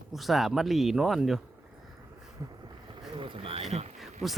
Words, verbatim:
อุตส่าห์มาหลีนอนอยู่สบายเนาะ